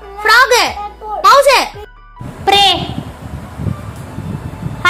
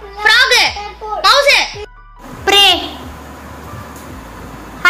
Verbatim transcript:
Frog. Mouse. Prey.